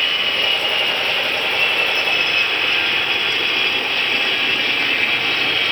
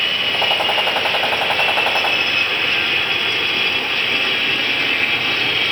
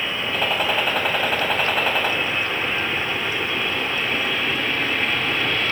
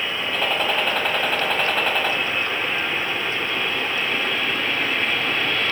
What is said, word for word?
(no speech)